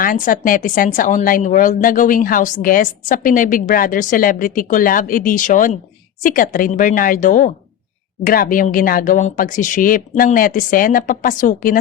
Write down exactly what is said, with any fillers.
fans at netizens sa online world na gawing house guest sa Pinoy Big Brother Celebrity Collab Edition, si Kathryn Bernardo. Grabe yung ginagawang pagsiship ng netizen na papasukin na